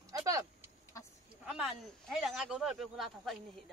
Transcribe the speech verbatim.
哎，不，阿曼，迄两个骨头被胡拉头发因迄的。